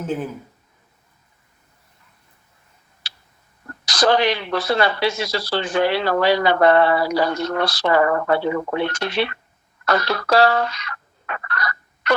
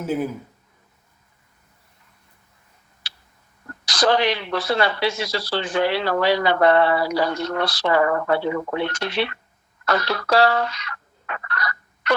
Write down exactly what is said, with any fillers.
ndenge. Sorry, bosso na pesi so joyeux Noël na ba landino sur Radio Lokole T V. En tout cas,